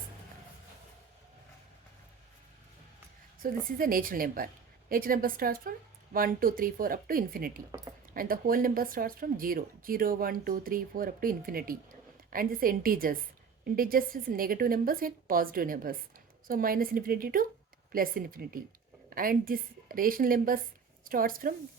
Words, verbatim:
So this is the natural number. Natural number starts from one, two, three, four up to infinity. And the whole number starts from zero. zero, one, two, three, four up to infinity. And this is integers. Integers is negative numbers and positive numbers. So minus infinity to plus infinity. And this rational numbers starts from